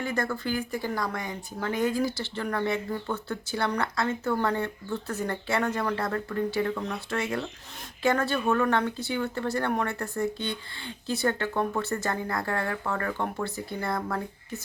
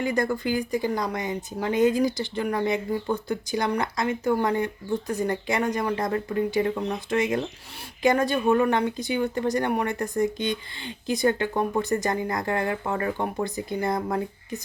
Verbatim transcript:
দেখো ফ্রিজ থেকে নামায় আনছি, মানে এই জিনিসটার জন্য আমি একদমই প্রস্তুত ছিলাম না। আমি তো মানে বুঝতেছি না কেন যে আমার ডাবের পুডিংটা এরকম নষ্ট হয়ে গেল, কেন যে হলো না আমি কিছুই বুঝতে পারছি না। মনে হইতেছে কি কিছু একটা কম পড়ছে, জানি না আগার আগার পাউডার কম পড়ছে কিনা, মানে কিছু